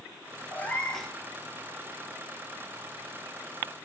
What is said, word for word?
(no speech)